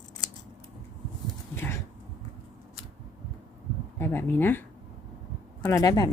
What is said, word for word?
ค่ะได้แบบนี้นะพอเราได้แบบ